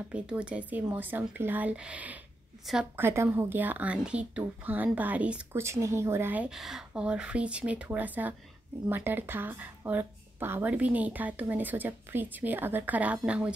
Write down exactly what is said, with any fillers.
पे तो जैसे मौसम फ़िलहाल सब ख़त्म हो गया, आंधी तूफ़ान बारिश कुछ नहीं हो रहा है। और फ्रिज में थोड़ा सा मटर था और पावर भी नहीं था, तो मैंने सोचा फ्रिज में अगर ख़राब ना हो